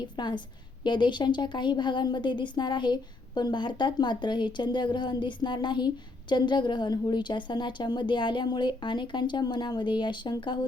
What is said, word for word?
France या देशांच्या काही भागांमध्ये दिसणार आहे, पण भारतात मात्र हे चंद्रग्रहण दिसणार नाही. चंद्रग्रहण होळीच्या सणाच्या मध्ये आल्यामुळे अनेकांच्या मनामध्ये या शंका होत्या.